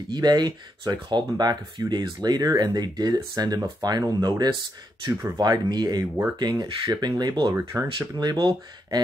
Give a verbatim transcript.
eBay. So I called them back a few days later, and they did send him a final notice to provide me a working shipping label, a return shipping label. And